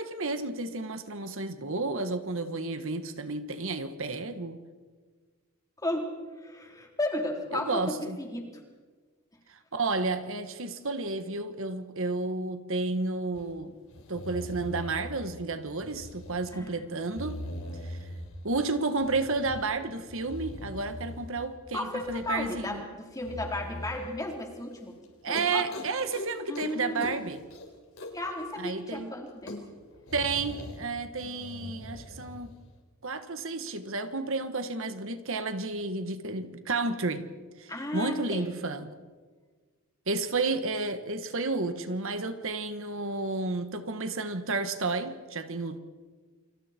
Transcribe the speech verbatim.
aqui mesmo, tem, tem umas promoções boas, ou quando eu vou em eventos também tem, aí eu pego. Ah, ai, meu Deus, Eu qual que é o teu gosto. preferido? Olha, é difícil escolher, viu? Eu, eu tenho. Tô colecionando da Marvel, os Vingadores, tô quase completando. O último que eu comprei foi o da Barbie, do filme. Agora eu quero comprar o Qual Ken pra filme da fazer Barbie? Da- parzinho. do filme da Barbie Barbie mesmo, esse último? É, é esse filme que tem da Barbie. Ah, nem sabia que Aí tinha tem. funk desse. Tem, é, tem, acho que são quatro ou seis tipos. Aí eu comprei um que eu achei mais bonito, que é ela de, de country. Ah, Muito lindo o sei. fã. Esse foi, é, esse foi o último, mas eu tenho. Tô começando o Toy Story, já tenho